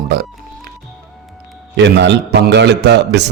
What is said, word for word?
എന്നാൽ പങ്കാളിത്ത ബിസിനസ്